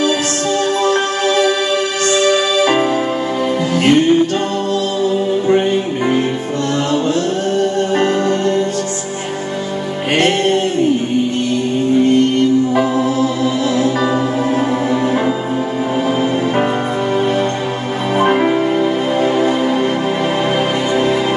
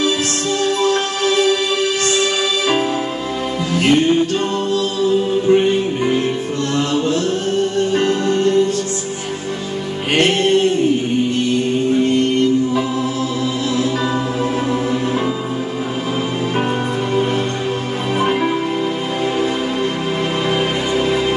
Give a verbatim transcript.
You don't bring me flowers anymore.